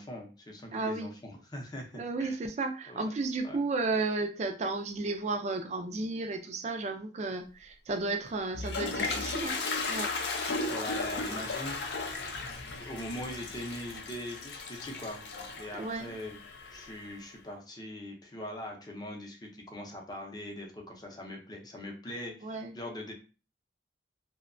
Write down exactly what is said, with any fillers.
enfants, ce sont que Ah des oui, enfants. euh, oui, c'est ça. En plus, du Ouais. coup, euh, t'as, t'as envie de les voir euh, grandir et tout ça. J'avoue que ça doit être, euh, ça doit être difficile, hein. Ouais. Ouais, imagine, au moment où ils étaient nés, ils étaient tous petits, quoi. Et Ouais. après, je, suis- je suis parti, et puis voilà, actuellement, on discute, ils commencent à parler, des trucs comme ça, ça me plaît. Ça me plaît, Ouais. genre de